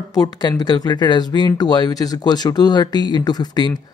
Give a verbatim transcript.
Output can be calculated as V into I, which is equals to two hundred thirty into fifteen,